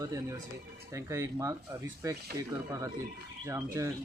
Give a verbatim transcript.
त्या दिवशी तांकां एक माग रिस्पेक्ट पे करपा खातीर जे आमचे